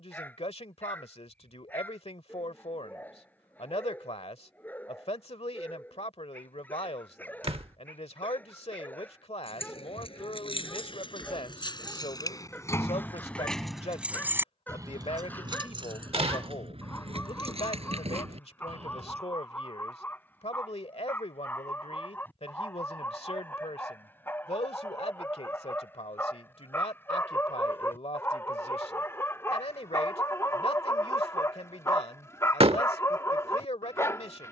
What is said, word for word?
and gushing promises to do everything for foreigners. Another class offensively and improperly reviles them, and it is hard to say which class more thoroughly misrepresents the sober, self-respecting judgment of the American people as a whole. Looking back from the vantage point of a score of years, probably everyone will agree that he was an absurd person. Those who advocate such a policy do not occupy a lofty position. At any rate, nothing useful can be done unless with the clear recognition